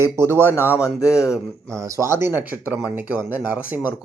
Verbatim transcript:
பொதுவாக நான் வந்து சுவாதி நட்சத்திரம் அன்னைக்கு வந்து நரசிம்மர்